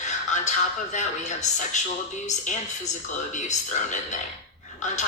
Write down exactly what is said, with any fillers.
On top of that, we have sexual abuse and physical abuse thrown in there. On top